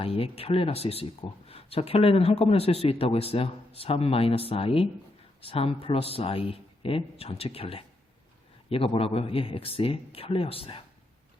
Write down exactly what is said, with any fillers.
i의 켤레라 쓸 수 있고, 자, 켤레는 한꺼번에 쓸 수 있다고 했어요. 삼 마이너스 i, 삼 플러스 i의 전체 켤레. 얘가 뭐라고요? 얘 x의 켤레였어요.